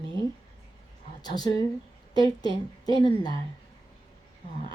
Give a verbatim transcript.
젖을 뗄 때, 떼는 날, 어,